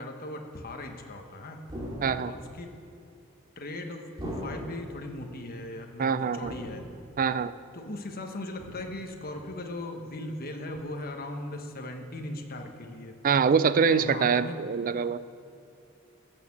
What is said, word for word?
होता है वो अठारह इंच का होता है, हाँ हाँ उसकी ट्रेड प्रोफाइल भी थोड़ी मोटी है या हाँ हाँ हाँ चौड़ी है। हाँ हाँ तो उस हिसाब से मुझे लगता है कि स्कॉर्पियो का जो व्हील वेल है वो है अराउंड सेवनटीन इंच टायर के लिए। हाँ वो सत्रह इंच का तो टायर आपने लगा हुआ है।